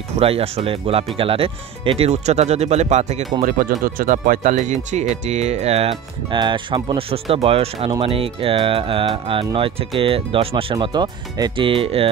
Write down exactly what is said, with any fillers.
পুরাই আসলে গোলাপি কালারে। এটির উচ্চতা যদি বলে পা থেকে কোমরে পর্যন্ত উচ্চতা পঁয়তাল্লিশ ইঞ্চি। এটি সম্পূর্ণ সুস্থ, বয়স আনুমানিক নয় থেকে দশ মাসের মতো। এটি